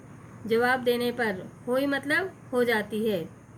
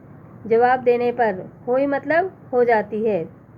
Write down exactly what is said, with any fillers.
जवाब देने पर हुई मतलब हो जाती है।